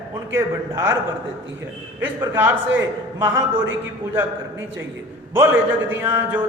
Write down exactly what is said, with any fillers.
उनके भंडार भर देती है। इस प्रकार से महागौरी की पूजा करनी चाहिए। बोले जगदियां जो